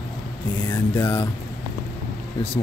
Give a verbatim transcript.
And uh, there's some